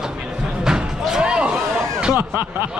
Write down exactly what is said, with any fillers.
Oh!